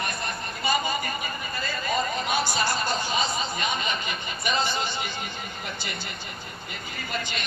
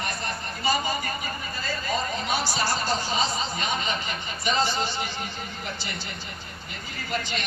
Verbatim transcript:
इमाम की कदर करें और इमाम साहब का खास ध्यान रखें। जरा सोचिए बच्चे ये बच्चे